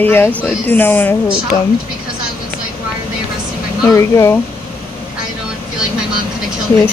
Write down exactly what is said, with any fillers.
Yes, I do not want to hurt them. Because I was like, why are they arresting my mom? There we go. I don't feel like my mom could have killed yes.